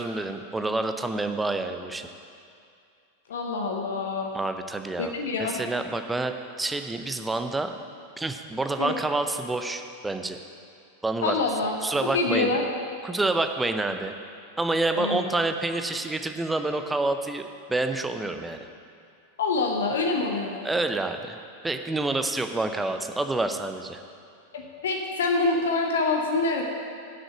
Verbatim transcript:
dedim. Oralarda tam menba yani bu işin. Allah Allah. Abi tabii ya. ya. Mesela bak ben şey diyeyim, biz Van'da bu arada Van kahvaltısı boş bence. Vanlılar. Kusura bakmayın. Kusura bakmayın abi. Ama yani ben on tane peynir çeşidi getirdiğin zaman ben o kahvaltıyı beğenmiş olmuyorum yani. Allah Allah, öyle mi oluyor? Öyle abi. Pek bir numarası yok Van kahvaltısının. Adı var sadece. Peki sen bu Van kahvaltısını ne?